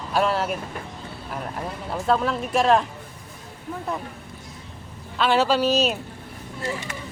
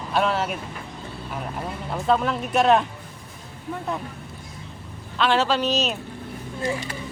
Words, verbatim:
Ano na lagi? Ano ano na? Basta mo lang gigara. Mantan. Ang ano pa mi?